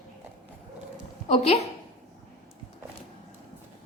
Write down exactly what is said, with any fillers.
Okay.